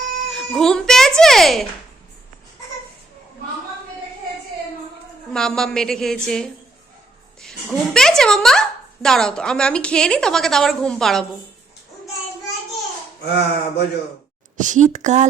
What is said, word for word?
ঘুম পেয়েছে, মাম্মা মেটে খেয়েছে। ঘুম পেয়েছে মাম্মা? দাঁড়াও তো আমি আমি খেয়ে নি, তোমাকে তো আবার ঘুম পাড়াবো। শীতকাল